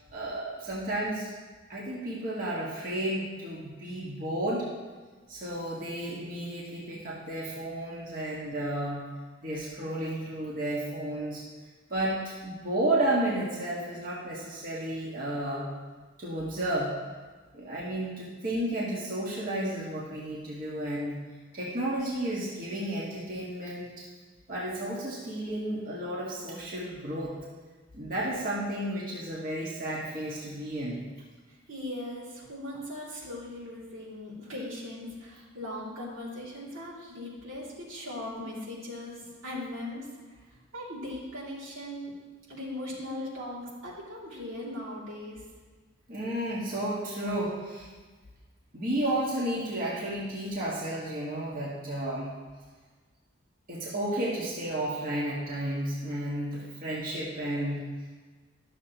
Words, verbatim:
Uh, sometimes I think people are afraid to be bored, so they immediately pick up their phones and uh, they're scrolling through their phones. But boredom in itself is not necessarily uh, to observe. I mean, to think and to socialize is what we need to do. And technology is giving entertainment, but it's also stealing a lot of social growth. That is something which is a very sad phase to be in. Yes, humans are slowly losing patience. Long conversations are replaced with short messages and memes. Like deep connection and emotional talks are become rare nowadays. Mm, so true. We also need to actually teach ourselves, you know, that um, it's okay to stay offline at times, and friendship and